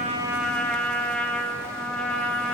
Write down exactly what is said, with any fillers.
(no speech)